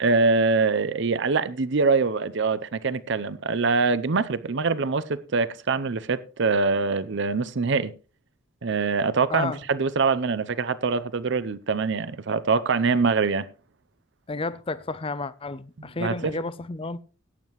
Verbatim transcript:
آه هي- لا دي دي قريبه بقى دي، اه ده احنا كده نتكلم لا، المغرب المغرب لما وصلت كاس العالم اللي فات آه لنص النهائي. آه اتوقع ان مفيش اه، حد وصل ابعد منها، انا فاكر حتى ولا حتى دور الثمانيه يعني، فاتوقع ان هي المغرب يعني. اجابتك صح يا معلم، اخيرا واحد صفر. الاجابه صح ان هو